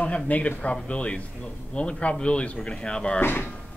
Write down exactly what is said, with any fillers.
don't have negative probabilities. The only probabilities we're going to have are